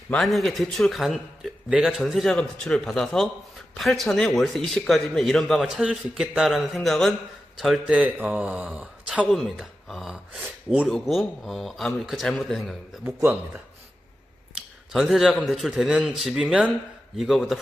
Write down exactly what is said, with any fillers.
만약에 대출 간, 내가 전세자금 대출을 받아서 팔천에 월세 이십까지면 이런 방을 찾을 수 있겠다라는 생각은 절대 어, 착오입니다. 어, 오류고 어, 아무 그 잘못된 생각입니다. 못 구합니다. 전세자금 대출 되는 집이면 이거보다